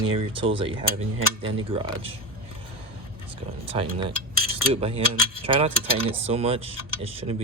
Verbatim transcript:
Any of your tools that you have in your handy dandy garage. Let's go ahead and tighten that. Just do it by hand. Try not to tighten it so much. It shouldn't be